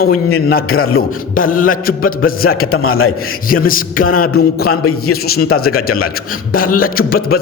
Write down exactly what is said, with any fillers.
ሆኜ እናገራለሁ ባላችሁበት በዛ ከተማ ላይ የምስጋና ድንኳን በኢየሱስም ታዘጋጃላችሁ ባላችሁበት